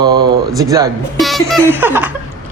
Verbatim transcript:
zigzag.